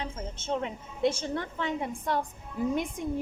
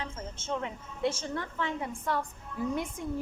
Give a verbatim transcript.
For your children, they should not find themselves missing you.